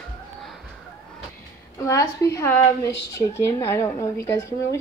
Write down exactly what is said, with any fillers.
Last we have Miss Chicken. I don't know if you guys can really